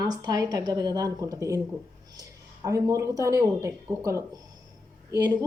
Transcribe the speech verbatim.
నా స్థాయి తగ్గదు కదా అనుకుంటుంది ఏనుగు. అవి మొరుగుతూనే ఉంటాయి కుక్కలు. ఏనుగు